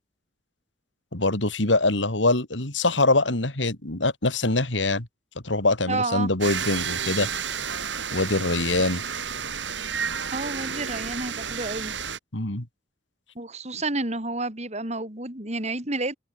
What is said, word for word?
وبرضه في بقى اللي هو ال- الصحراء بقى الناحية، نفس الناحية يعني، فتروح بقى اه تعملوا اه ساند بوردنج وكده. وادي الريان. اه وادي الريان هيبقى حلو قوي. مم. وخصوصا ان هو بيبقى موجود يعني عيد ميلاد